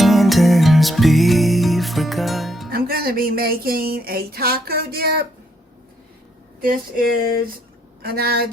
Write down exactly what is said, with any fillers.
I'm going to be making a taco dip. This is an idea